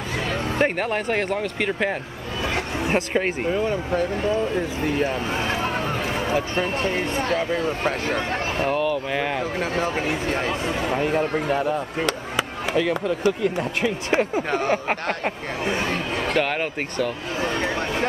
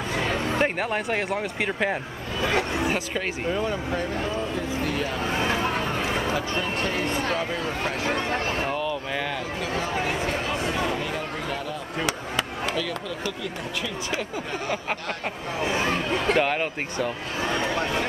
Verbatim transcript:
Dang, that line's like as long as Peter Pan. That's crazy. You know what I'm craving, bro? Is the um, a Trente strawberry refresher. Oh man. Coconut milk and easy ice. Now you gotta bring that up. Do it. Are you gonna put a cookie in that drink too? No, not yet. No, I don't think so.